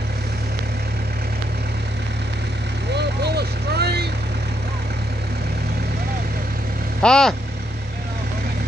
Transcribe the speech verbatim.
Huh?